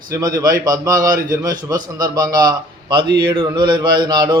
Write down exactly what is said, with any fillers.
శ్రీమతి why Padma గారి జన్మ శుభ సందర్భంగా పది ఏడు రెండు వేల ఇరవై ఐదు నాడు